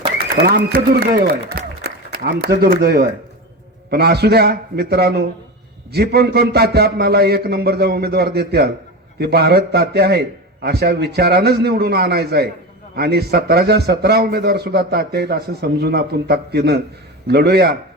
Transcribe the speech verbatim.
पण आमचं दुर्दैव आहे, आमचं दुर्दैव आहे. पण असू द्या मित्रांनो, जी पण कोण तात्या आपणाला एक नंबरचा उमेदवार देतील ते भारत तात्या आहेत अशा विचारानंच निवडून आणायचं आहे. आणि सतराच्या सतरा उमेदवार सुद्धा तात्या आहेत असं समजून आपण ताकदीनं लढूया.